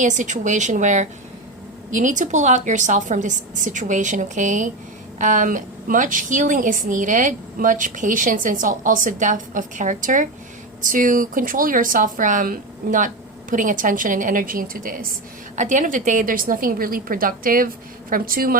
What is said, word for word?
A situation where you need to pull out yourself from this situation, okay? Um, much healing is needed, much patience, and also depth of character to control yourself from not putting attention and energy into this. At the end of the day, there's nothing really productive from too much